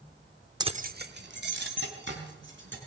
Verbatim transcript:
(no speech)